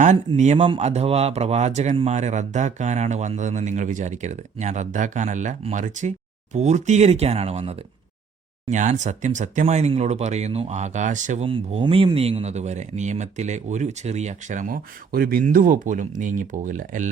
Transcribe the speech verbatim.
ഞാൻ നിയമം അഥവാ പ്രവാചകന്മാരെ റദ്ദാക്കാനാണ് വന്നതെന്ന് നിങ്ങൾ വിചാരിക്കരുത്. ഞാൻ റദ്ദാക്കാനല്ല, മറിച്ച് പൂർത്തീകരിക്കാനാണ് വന്നത്. ഞാൻ സത്യം സത്യമായി നിങ്ങളോട് പറയുന്നു, ആകാശവും ഭൂമിയും നീങ്ങുന്നത് വരെ നിയമത്തിലെ ഒരു ചെറിയ അക്ഷരമോ ഒരു ബിന്ദുവോ പോലും നീങ്ങിപ്പോകില്ല.